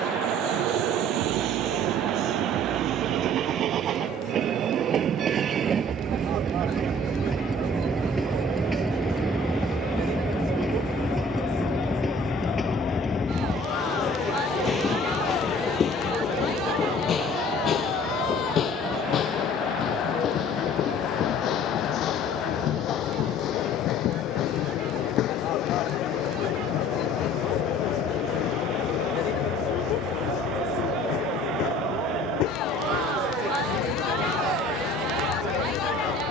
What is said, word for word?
(no speech)